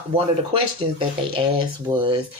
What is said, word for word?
One of the questions that they asked was,